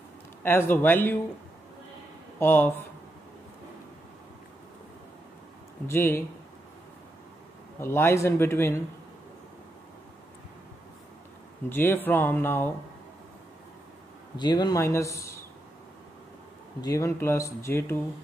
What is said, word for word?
as the value of J lies in between J from now J one minus J one plus J two